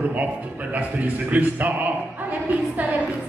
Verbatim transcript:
Off to the stage, Krishna. Alle pista, alle pista.